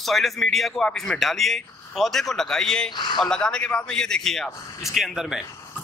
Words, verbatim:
सॉइलस media को आप इसमें डालिए, पौधे को लगाइए और लगाने के बाद में ये देखिए आप इसके अंदर में